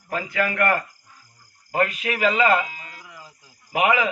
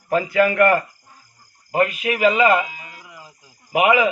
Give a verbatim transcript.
ಪಂಚಾಂಗ ಭವಿಷ್ಯ ಇವೆಲ್ಲ ಬಹಳ